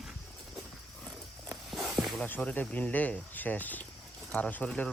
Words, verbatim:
এগুলা শরীরে ভিনলে শেষ, কারো শরীরের